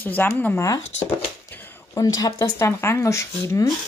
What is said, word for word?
zusammen gemacht und habe das dann rangeschrieben.